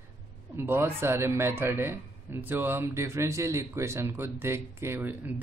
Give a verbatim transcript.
बहुत सारे मेथड हैं जो हम डिफरेंशियल इक्वेशन को देख के